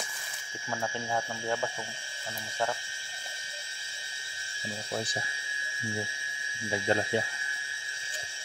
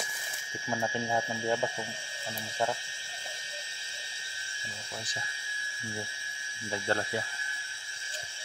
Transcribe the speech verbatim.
tikman natin lahat ng bayabas kung anong masarap. Ano po isa. Hindi, nagdala siya.